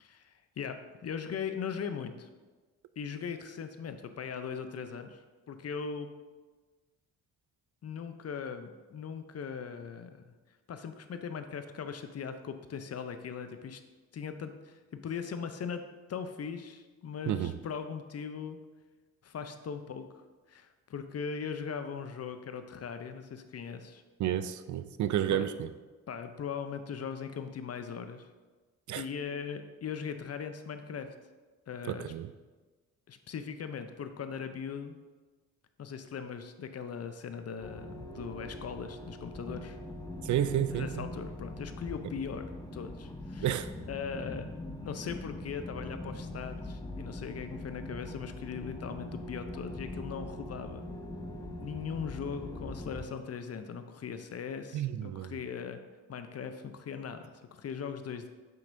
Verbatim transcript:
Yeah, eu joguei, não joguei muito. E joguei recentemente, foi para aí há dois ou três anos, porque eu nunca, nunca. Pá, sempre que experimentei Minecraft ficava chateado com o potencial daquilo. É tipo, isto tinha tanto. E podia ser uma cena tão fixe, mas Uhum. por algum motivo faz-se tão pouco. Porque eu jogava um jogo que era o Terraria, não sei se conheces. Conheço, conheço. Nunca joguei, Foi, mas conheço. pá, provavelmente dos jogos em que eu meti mais horas. E eh, eu joguei Terraria antes de Minecraft. Ok. Eh, es- especificamente porque quando era miúdo, não sei se te lembras daquela cena da, do escolas dos computadores. Sim, sim, Mas nessa sim. altura, pronto, eu escolhi o pior de todos. Eh, não sei porquê, estava a olhar para os stats e não sei o que é que me foi na cabeça, mas escolhi literalmente o pior de todos e aquilo não rodava nenhum jogo com aceleração três D. Então não corria C S, não corria Minecraft, não corria nada. Só corria jogos dois D.